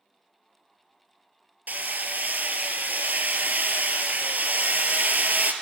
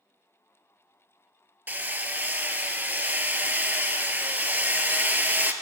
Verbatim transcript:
(no speech)